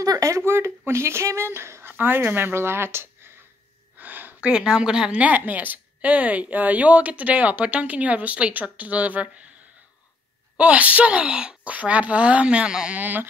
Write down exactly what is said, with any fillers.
Remember Edward when he came in? I remember that. Great, now I'm gonna have nightmares. Hey, uh, you all get the day off, but Duncan, you have a slate truck to deliver. Oh, son of a crap, uh, man, I'm